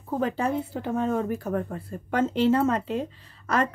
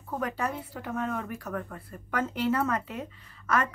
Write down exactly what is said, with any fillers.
આખું બતાવીશ તો તમારે ઓર બી ખબર પડશે. પણ એના માટે આ